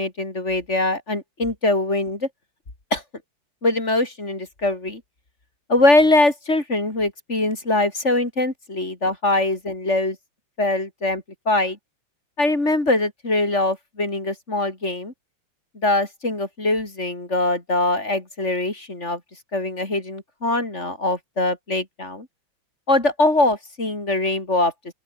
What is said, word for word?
in the way they are un- intertwined with emotion and discovery. While as children who experience life so intensely, the highs and lows felt amplified. I remember the thrill of winning a small game, the sting of losing, uh, the exhilaration of discovering a hidden corner of the playground, or the awe of seeing a rainbow after.